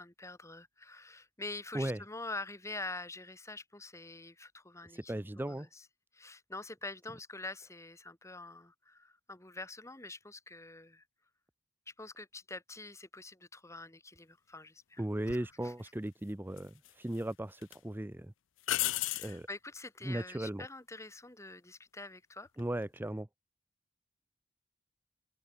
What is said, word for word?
de perdre, mais il faut Ouais. justement arriver à gérer ça, je pense et il faut trouver un C'est pas équilibre, évident, heu, hein. c'est non, c'est pas évident parce que là, c'est c'est un peu un un bouleversement, mais je pense que je pense que petit à petit, c'est possible de trouver un équilibre. Enfin, j'espère. Oui, je pense que l'équilibre, heu, finira par se trouver, heu heu, Bah, écoute, c'était, heu, naturellement. super intéressant de discuter avec toi. Ouais, clairement.